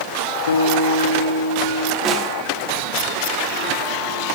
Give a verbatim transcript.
(no speech)